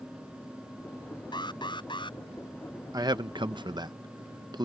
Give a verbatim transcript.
I haven't come for that.